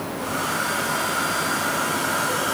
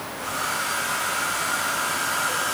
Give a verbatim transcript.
(no speech)